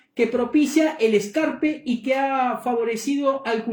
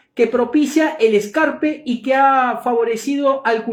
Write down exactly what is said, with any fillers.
que propicia el escarpe y que ha favorecido al